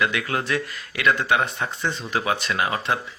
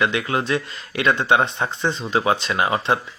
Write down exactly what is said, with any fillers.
দেখলো যে এটাতে তারা সাকসেস হতে পারছে না, অর্থাৎ